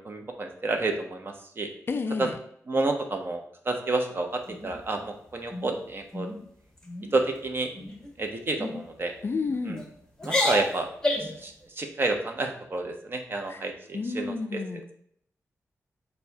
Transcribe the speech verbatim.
ゴミ箱に捨てられると思いますし、ええかたええ。物とかも片付け場所が分かっていたら、あ、もうここに置こうってね、こう、意図的に、え、できると思うので、うんうん。うん。まずはやっぱ、ししっかりと考えるところですね、部屋の配置、収納スペースです。